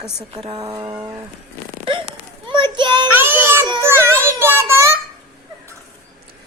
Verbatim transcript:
कसं करावं.